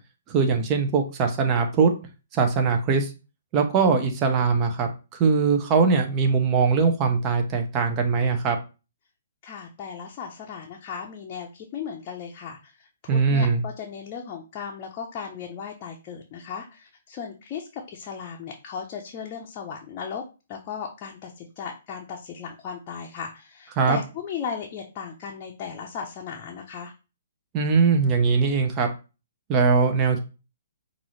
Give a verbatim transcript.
คืออย่างเช่นพวกศาสนาพุทธศาสนาคริสต์แล้วก็อิสลามอะครับคือเขาเนี่ยมีมุมมองเรื่องความตายแตกต่างกันไหมอะครับค่ะแต่ละศาสนานะคะมีแนวคิดไม่เหมือนกันเลยค่ะอืพุทธเนี่ยก็มจะเน้นเรื่องของกรรมแล้วก็การเวียนว่ายตายเกิดนะคะส่วนคริสต์กับอิสลามเนี่ยเขาจะเชื่อเรื่องสวรรค์นรกแล้วก็การตัดสินใจการตัดสินหลังความตายค่ะแต่ก็ครับมีรายละเอียดต่างกันในแต่ละศาสนานะคะ อืมอย่างงี้นี่เองครับแล้วแนว